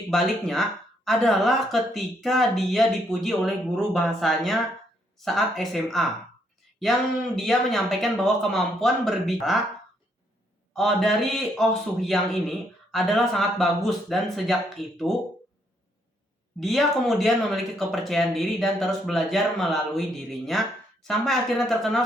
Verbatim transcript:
Baliknya adalah ketika dia dipuji oleh guru bahasanya saat S M A, yang dia menyampaikan bahwa kemampuan berbicara oh, dari Oh Soo-hyang ini adalah sangat bagus, dan sejak itu dia kemudian memiliki kepercayaan diri dan terus belajar melalui dirinya sampai akhirnya terkenal